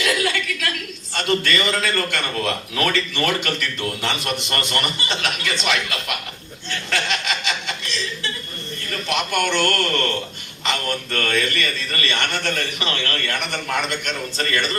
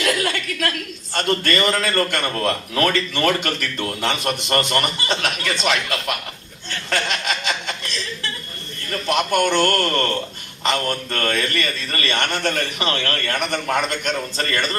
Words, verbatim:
ಅದು ದೇವರನೇ ಲೋಕಾನುಭವ. ನೋಡಿ ನೋಡ್ ಕಲ್ತಿದ್ದು ನಾನು ಸ್ವತಃ ಸೋನ ನಂಗೆ ಸ್ವಾಯ್ತಪ್ಪ. ಇನ್ನು ಪಾಪ ಅವರು ಆ ಒಂದು ಎಲ್ಲಿ ಅದು ಇದ್ರಲ್ಲಿ ಯಾನದಲ್ಲಿ ಯಾನದಲ್ಲಿ ಮಾಡ್ಬೇಕಾದ್ರೆ ಒಂದ್ಸರಿ ಎಳೆದ್ರು